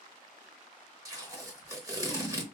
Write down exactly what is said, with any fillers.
(no speech)